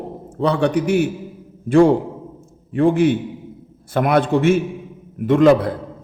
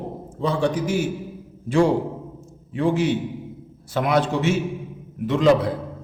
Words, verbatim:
वह गति थी जो योगी समाज को भी दुर्लभ है।